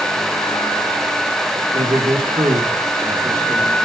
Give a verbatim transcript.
Mas eu gosto